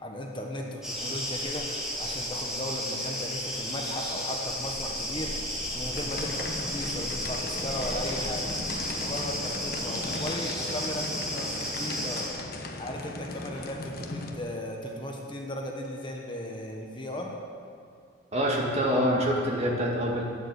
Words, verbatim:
على الانترنت والتكنولوجيا كده عشان تاخد جوله في مكان تاريخي في المتحف او حتى في مصنع كبير من غير ما تدفع فلوس ولا تدفع تذكره ولا اي حاجه. مجرد انك تدفع موبايل وكاميرا ثلاثمية وستين درجه. عارف انت الكاميرا اللي هي ثلاثمية وستين درجه دي اللي زي الفي ار؟ اه شفتها، اه انا شفت اللي هي بتاعت ابل.